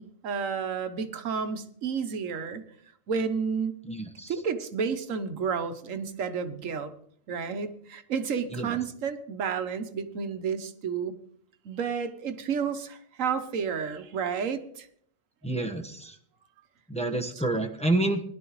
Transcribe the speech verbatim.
uh, becomes easier when I think Yes. it's based on growth instead of guilt, right? It's a Yes. constant balance between these two, but it feels healthier, right? Yes. That is correct. I mean,